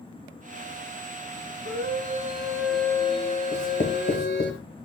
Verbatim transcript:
(no speech)